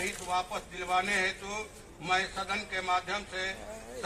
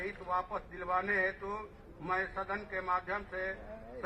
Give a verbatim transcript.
वापस दिलवाने हेतु मैं सदन के माध्यम से